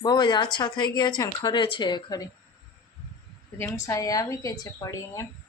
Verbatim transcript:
બહુ જ આછા થઈ ગયા છે ને ખરે છે એ ખરી. રીમસાઈ આવી ગઈ છે પડીને.